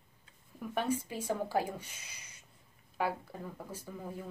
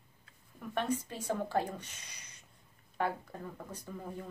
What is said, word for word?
Yung pang spray sa mukha, yung shh, pag, ano, pag gusto mo yung